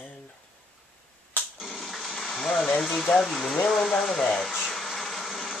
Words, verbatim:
And come on, N Z W, million dollar match.